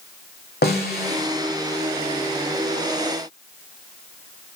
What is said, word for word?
(no speech)